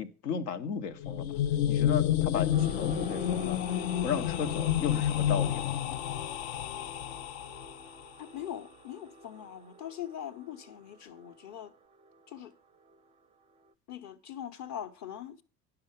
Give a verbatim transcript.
你不用把路给封了吧？你觉得他把几条路给封了，不让车走，又是什么道理呢？他没有没有封啊！我到现在目前为止，我觉得就是那个机动车道可能